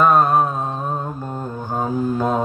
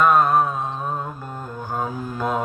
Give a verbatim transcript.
Muhammad.